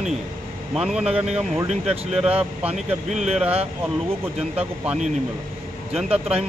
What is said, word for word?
मानगढ़ नगर निगम holding tax ले रहा है, पानी का बिल ले रहा है और लोगों को, जनता को पानी नहीं मिल रहा। जनता त्राही